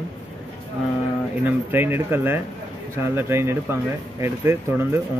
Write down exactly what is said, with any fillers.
இன்னும் ட்ரெயின் எடுக்கல, நல்ல ட்ரெயின் எடுப்பாங்க, எடுத்து தொடர்ந்து